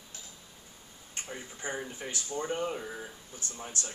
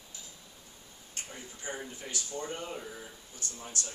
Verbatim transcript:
Are you preparing to face Florida, or what's the mindset